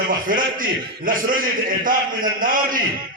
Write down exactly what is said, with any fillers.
المغفرة دي، نصرني الإعتاق من النار دي.